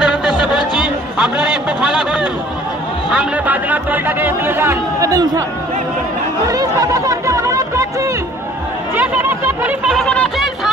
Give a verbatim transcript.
উদ্দেশ্যে বলছি আপনারা একটু খেলা করুন, সামনে বাজনার দলটাকে এগিয়ে যান। পুলিশ প্রশাসনকে অনুরোধ করছি, যে সমস্ত পুলিশ প্রশাসন আছেন